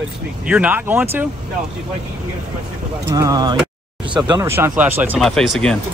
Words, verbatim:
You're not going to? No, she's like, you get my supervisor. Oh, yourself. Don't ever shine flashlights on my face again.